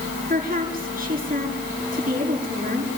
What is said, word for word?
Perhaps, she said, to be able to learn.